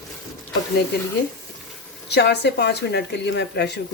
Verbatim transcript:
पकने के लिए। चार से पाँच मिनट के लिए मैं प्रेशर